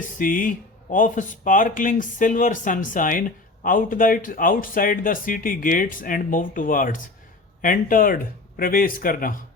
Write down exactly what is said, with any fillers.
sea of sparkling silver sunshine outside the city gates and moved towards. Entered, प्रवेश करना.